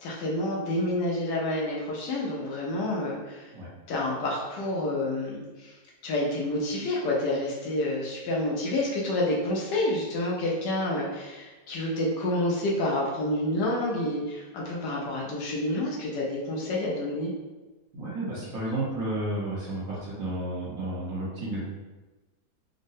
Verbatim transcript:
certainement déménager là-bas l'année prochaine, donc vraiment, heu, Ouais. tu as un parcours, hem, tu as été motivé, quoi, tu es resté, heu, super motivé. Est-ce que tu aurais des conseils, justement, quelqu'un, heu, qui veut peut-être commencer par apprendre une langue et un peu par rapport à ton cheminement, est-ce que tu as des conseils à donner? Ouais, bah, si par exemple, heu, si on veut partir dans dans dans l'optique de